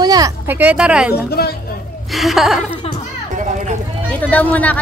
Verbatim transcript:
Muna, kay Kuya Taral. Dito daw muna